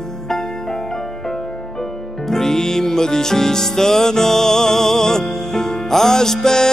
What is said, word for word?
Prima di ci stanno, aspetta.